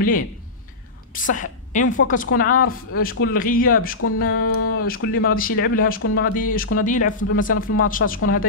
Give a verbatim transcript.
مليح. بصح اون فوا كتكون عارف شكون الغياب، شكون شكون اللي ما غاديش يلعب لها، شكون ما غادي شكون غادي يلعب مثلا في الماتشات، شكون هذا